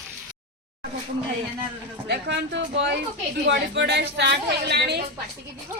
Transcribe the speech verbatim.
देखो बॉय बड़ी पड़ा स्टार्ट हो गलानी